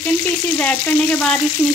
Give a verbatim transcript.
chicken PCs add करने के बाद इसके